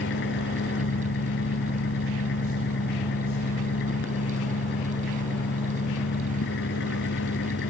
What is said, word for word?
(no speech)